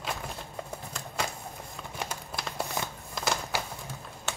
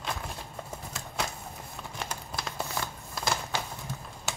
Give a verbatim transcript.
(no speech)